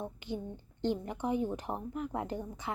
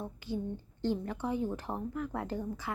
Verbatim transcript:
กินอิ่มแล้วก็อยู่ท้องมากกว่าเดิมค่ะ